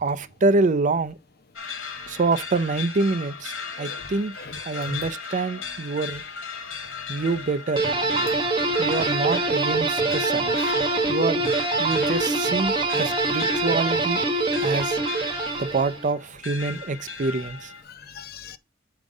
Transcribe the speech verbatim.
After a long, so after ninety minutes, I think I understand your view better. You are not against the science. You are you just see the spirituality as the part of human experience.